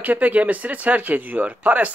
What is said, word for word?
A K P gemisini terk ediyor. Paris